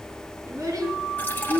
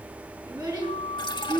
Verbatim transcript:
Ready?